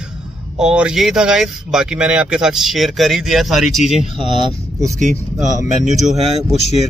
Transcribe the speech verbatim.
और यही था गाइस, बाकी मैंने आपके साथ शेयर कर ही दिया सारी चीजें। आ, उसकी आ, मेन्यू जो है वो शेयर